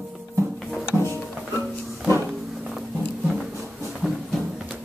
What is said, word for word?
(no speech)